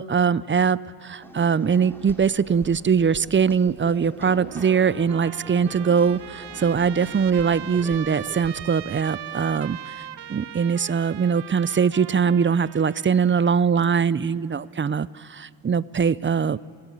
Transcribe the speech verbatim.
um, app, um, and it, you basically can just do your scanning of your products there and like scan to go. So I definitely like using that Sam's Club app. Um, and it's uh, you know, kind of saves you time. You don't have to like stand in a long line and you know kind of you know pay uh,